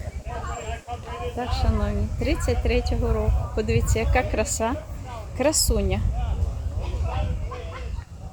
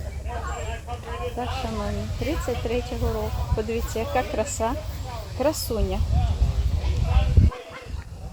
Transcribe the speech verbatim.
Так, шановні, тридцять третього року. Подивіться, яка краса, красуня.